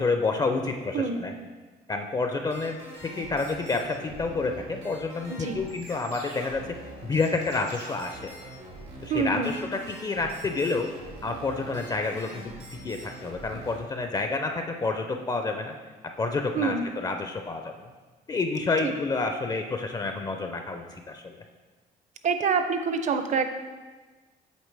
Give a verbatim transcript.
ধরে বসা উচিত প্রশাসনের। কারণ পর্যটনের থেকে তারা যদি ব্যবসা চিন্তাও করে থাকে, পর্যটন থেকেও কিন্তু আমাদের দেখা যাচ্ছে বিরাট একটা রাজস্ব আসে। তো সেই রাজস্বটা টিকিয়ে রাখতে গেলেও আমার পর্যটনের জায়গাগুলো কিন্তু টিকিয়ে থাকতে হবে, কারণ পর্যটনের জায়গা না থাকলে পর্যটক পাওয়া যাবে না, আর পর্যটক না আসলে তো রাজস্ব পাওয়া যাবে না। তো এই বিষয়গুলো আসলে প্রশাসনের এখন নজর রাখা উচিত আসলে। এটা আপনি খুবই চমৎকার